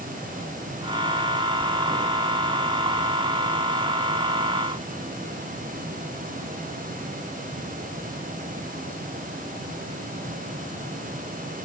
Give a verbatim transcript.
(no speech)